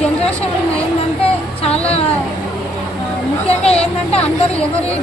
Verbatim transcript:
generation ఏంటంటే చాలా ముఖ్యంగా ఏంటంటే అందరూ ఎవరి